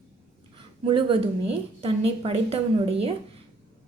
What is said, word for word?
முழுவதுமே தன்னை படைத்தவனுடைய